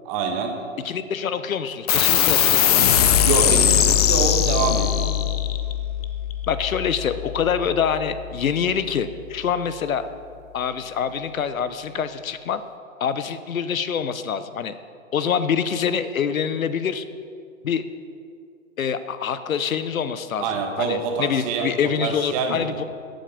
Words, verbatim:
Aynen. İkiniz de şu an okuyor musunuz? Kaçıncı yazıyorsunuz? Yok, ikincisi o devam ediyor. Bak şöyle işte o kadar böyle daha hani yeni yeni ki şu an mesela abisi, abinin karşısına, abisinin karşısına çıkman abisinin gözünde şey olması lazım. Hani o zaman bir iki sene evlenilebilir bir e, haklı şeyiniz olması lazım. Aynen, hani ne bileyim bir eviniz olur. Hani bir